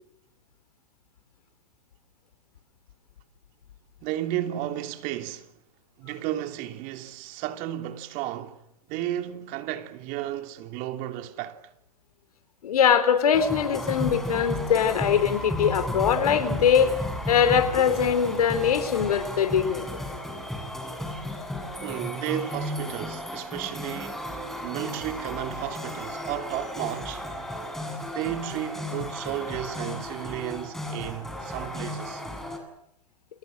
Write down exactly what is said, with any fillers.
The Indian Army space diplomacy is subtle but strong. Their conduct earns global respect. Yeah, professionalism becomes their identity abroad, like they uh, represent the nation with the dignity. Mm, their hospitals, especially military command hospitals, are top notch. They treat both soldiers and civilians in some places.